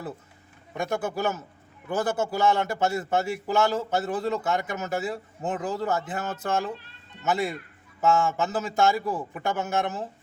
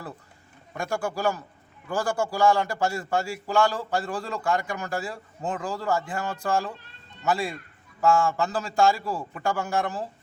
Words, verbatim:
ప్రతి ఒక్క కులం రోజొక్క కులాలు అంటే పది పది కులాలు పది రోజులు కార్యక్రమం ఉంటుంది. మూడు రోజులు అధ్యయనోత్సవాలు, మళ్ళీ పంతొమ్మిది తారీఖు పుట్ట బంగారము,